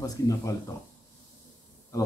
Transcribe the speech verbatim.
parce qu'il n'a pas le temps.